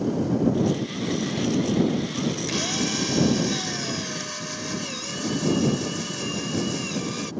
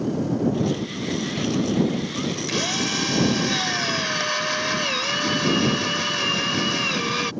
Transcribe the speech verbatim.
(no speech)